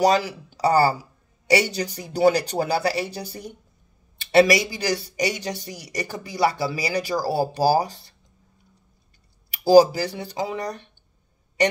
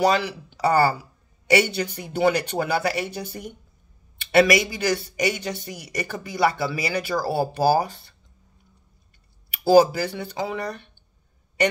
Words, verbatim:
one um, agency doing it to another agency. And maybe this agency, it could be like a manager or a boss or a business owner.